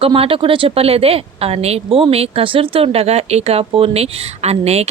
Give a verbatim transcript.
ఒక్క మాట కూడా చెప్పలేదే అని భూమి కసురుతుండగా ఇక పూర్ణి అన్నయ్యకి